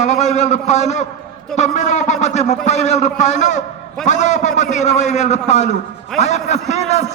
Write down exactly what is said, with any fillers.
నలభై వేల రూపాయలు, తొమ్మిదవ బహుమతి ముప్పై వేల రూపాయలు, పదవ బహుమతి ఇరవై వేల రూపాయలు. ఆ యొక్క సీనియర్